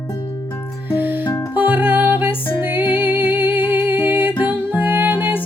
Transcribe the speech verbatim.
Пора весни